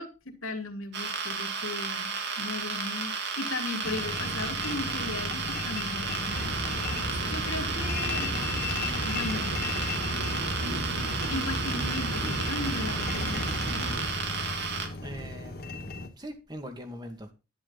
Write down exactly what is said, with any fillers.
¿Qué tal? No me gusta lo que me viene. Y también por el pasado que me quería decir también me pasa. Yo creo que, bueno, igual que en tiempo, a mí me gusta. Eh, sí, en cualquier momento.